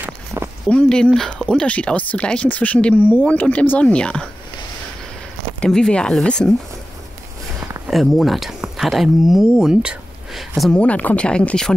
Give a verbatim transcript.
um den Unterschied auszugleichen zwischen dem Mond und dem Sonnenjahr. Denn wie wir ja alle wissen, äh, Monat hat ein Mond, also Monat kommt ja eigentlich von